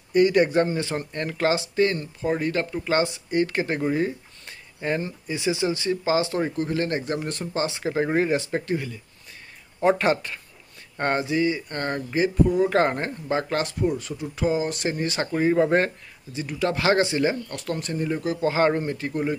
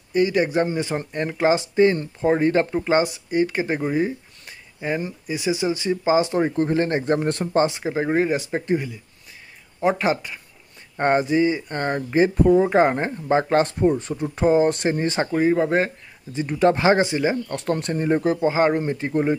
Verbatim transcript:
eight examination and class ten for read up to class eight category and S S L C pass or equivalent examination pass category respectively. Orthat ji grade four karone ba class four চতুৰ্থ শ্ৰেণীৰ চাকৰিৰ বাবে যি দুটা ভাগ আছিল অষ্টম শ্ৰেণীলৈকৈ পঢ়া আৰু মেট্ৰিকলৈ